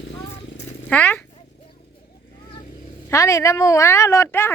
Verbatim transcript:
ฮะฮะนี่น้ำมูอ้าวรถจ้ะ